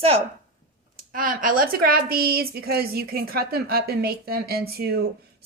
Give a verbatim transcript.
So um, I love to grab these because you can cut them up and make them into